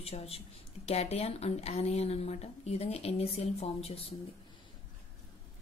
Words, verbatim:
Charge, cation and యానయాన్ అనమాట. ఈ విధంగా ఎన్ఏసిఎల్ ఫామ్ చేస్తుంది.